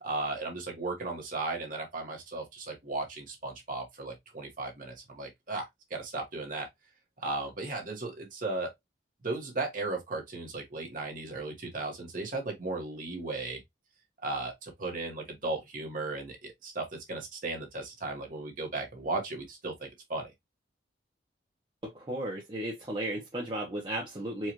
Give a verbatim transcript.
Uh, and I'm just like working on the side, and then I find myself just like watching SpongeBob for like twenty-five minutes, and I'm like, ah, got to stop doing that. Uh, but yeah, there's a, it's uh those that era of cartoons, like late nineties, early two thousands, they just had like more leeway uh, to put in like adult humor and it, stuff that's gonna stand the test of time. Like when we go back and watch it, we still think it's funny. Of course, it- it's hilarious. SpongeBob was absolutely